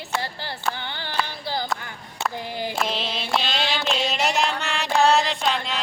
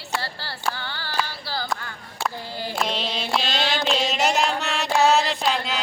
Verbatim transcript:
સતસંગમાં એને બિડલમાં દર્શન